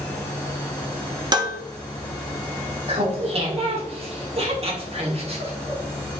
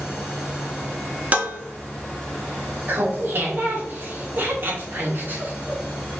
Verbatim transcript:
Cold hand that? that that's funny.